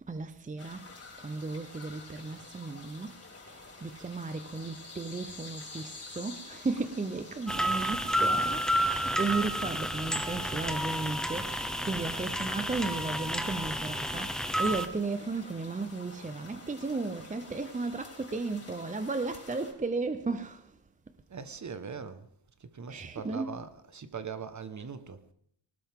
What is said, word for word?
alla sera, quando devo chiedere il permesso a mia mamma di chiamare con il telefono fisso i miei compagni di scuola, e mi ricordo che non conoscevo ovviamente, quindi la telefonata mi veniva ovviamente monitorata, e io al telefono con mia mamma che mi diceva metti giù, sei al telefono da troppo tempo, la bolletta del telefono. Eh sì, è vero, perché prima si parlava, si pagava al minuto.